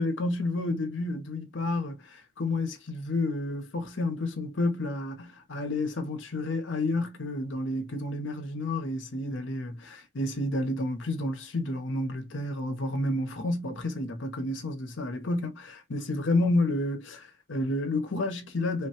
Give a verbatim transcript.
Euh, Quand tu le vois au début, euh, d'où il part, euh, comment est-ce qu'il veut euh, forcer un peu son peuple à, à aller s'aventurer ailleurs que dans les, que dans les mers du Nord et essayer d'aller euh, et essayer d'aller dans, plus dans le sud, en Angleterre, euh, voire même en France. Bon, après, ça, il n'a pas connaissance de ça à l'époque, hein, mais c'est vraiment moi le, euh, le, le courage qu'il a